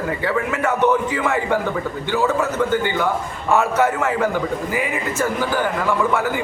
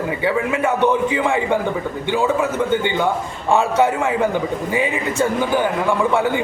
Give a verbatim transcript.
government അതോറിറ്റിയുമായി ബന്ധപ്പെട്ടത്, ഇതിനോട് പ്രതിബദ്ധതയുള്ള ആൾക്കാരുമായി ബന്ധപ്പെട്ടത് നേരിട്ട് ചെന്നിട്ട് തന്നെ നമ്മൾ പല